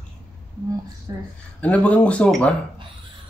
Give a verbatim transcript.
Ano ba ang gusto mo ba?